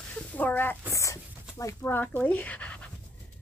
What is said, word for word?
florets like broccoli.